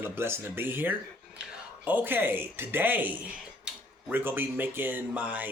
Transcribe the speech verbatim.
A blessing to be here. Okay, today we're gonna be making my